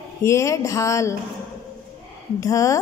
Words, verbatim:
ये ढाल ढ